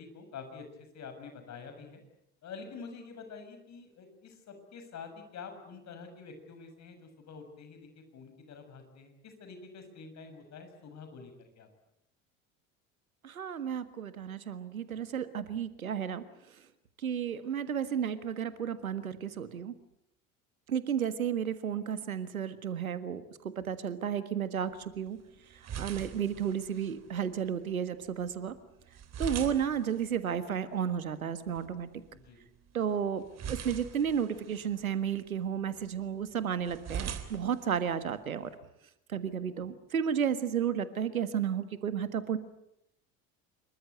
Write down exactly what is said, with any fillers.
देखो, काफ़ी अच्छे से आपने बताया भी है। अ, लेकिन मुझे ये बताइए कि अ, इस सब के साथ ही क्या आप उन तरह के व्यक्तियों में से हैं जो सुबह उठते ही देखिए फ़ोन की तरफ भागते हैं? किस तरीके का स्क्रीन टाइम होता है सुबह को लेकर के आपका? हाँ, मैं आपको बताना चाहूँगी दरअसल अभी क्या है ना कि मैं तो वैसे नेट वग़ैरह पूरा बंद करके सोती हूँ। लेकिन जैसे ही मेरे फ़ोन का सेंसर जो है वो उसको पता चलता है कि मैं जाग चुकी हूँ, अ, मैं मेरी थोड़ी-सी भी हलचल होती है जब सुबह-सुबह, तो वो ना जल्दी से वाईफ़ाई ऑन हो जाता है उसमें ऑटोमेटिक। जी। तो उसमें जितने नोटिफ़िकेशंस हैं, मेल के हों, मैसेज हों, वो सब आने लगते हैं। बहुत सारे आ जाते हैं और कभी-कभी तो फिर मुझे ऐसे ज़रूर लगता है कि ऐसा ना हो कि कोई महत्वपूर्ण